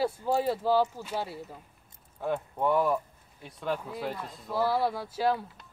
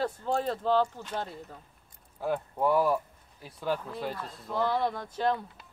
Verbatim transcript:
osvojio dva put za redom. E, hvala i sretno sljedeće sezone. Hvala na čemu?